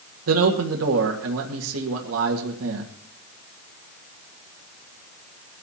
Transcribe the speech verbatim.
Then open the door and let me see what lies within.